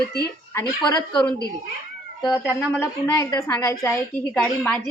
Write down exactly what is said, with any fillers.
होती आणि परत करून दिली. तर त्यांना मला पुन्हा एकदा सांगायचं आहे की ही गाडी माझी